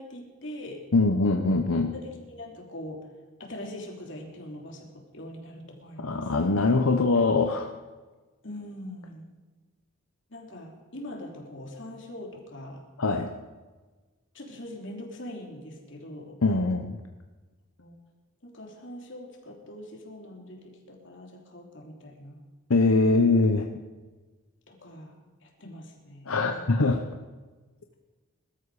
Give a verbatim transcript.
ていて、うんうんうんうん。結果的になんかこう、新しい食材手を伸ばすようになるとこありまああ、す。なるほど。うん。なんか、今だとこう、山椒とか、はい。ちょっと正直めんどくさいんですけど、うんうん。なんか山椒を使って美味しそうなの出てきたから、じゃあ買うかみたいな、ええ。とか、やってますね。